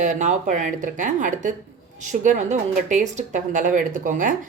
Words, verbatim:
நாவப்பழம் எடுத்துருக்கேன். அடுத்து சுகர் வந்து உங்கள் டேஸ்ட்டுக்கு தகுந்த அளவு எடுத்துக்கோங்க.